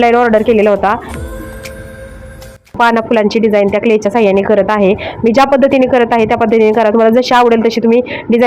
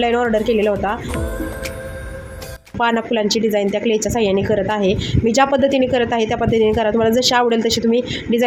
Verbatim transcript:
Online order केलेला होता. पाना फुलांची डिझाईन त्या क्लेच्या साह्याने करत आहे. मी ज्या पद्धतीने करत आहे त्या पद्धतीने करा. तुम्हाला जशी आवडेल तशी तुम्ही डिझाईन